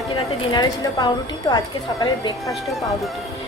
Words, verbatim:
রাতে ডিনারে ছিল পাউরুটি, তো আজকে সকালের ব্রেকফাস্টেও পাউরুটি।